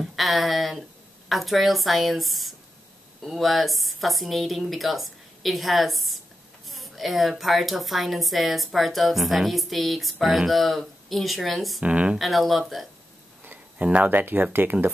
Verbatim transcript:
And actuarial science was fascinating because it has uh, part of finances, part of mm-hmm. statistics, part mm-hmm. of insurance, mm-hmm. and I love that. And now that you have taken the